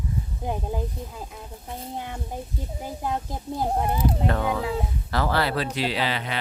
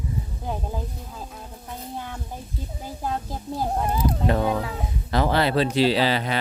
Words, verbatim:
เอื่อยก็เลยสิให้อายเพิ่นพยายามได้คิดได้เจ้าเก็บเมียนก็ได้เฮ็ดไม่ทันนั่นแหละเอาอ้ายเพิ่นสิเอ่อ